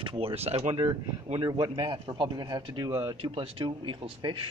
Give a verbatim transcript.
Wars. I wonder, wonder what math we're probably gonna have to do. Uh, two plus two equals fish.